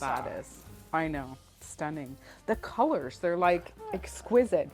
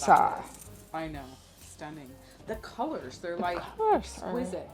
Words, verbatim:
I know. Stunning. The colors, they're like exquisite.